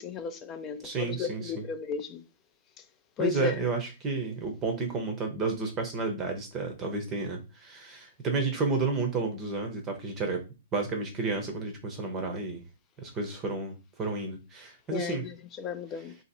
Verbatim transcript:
em relacionamento, é só Sim, do sim, sim. equilíbrio mesmo. Pois Pois é, é. eu acho que o ponto em comum tá- das duas personalidades tá, talvez tenha. E também a gente foi mudando muito ao longo dos anos e tal, porque a gente era basicamente criança quando a gente começou a namorar e as coisas foram, foram indo. Mas É, assim, a gente vai mudando.